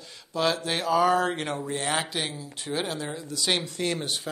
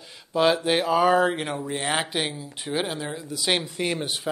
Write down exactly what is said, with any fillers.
but they are, you know, reacting to it, and they're, the same theme is found